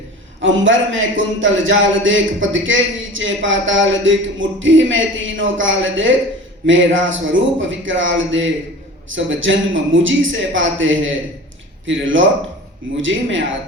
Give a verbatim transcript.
अंबर में कुंतल जाल देख, पद के नीचे पाताल देख, मुट्ठी में तीनों काल देख, मेरा स्वरूप विकराल देख। सब जन्म मुझी से पाते हैं, फिर लौट मुझी में आते।